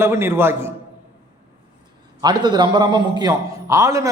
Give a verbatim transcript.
நிர்வாகி. அடுத்தது ரொம்ப ரொம்ப முக்கியம், ஆளுநர்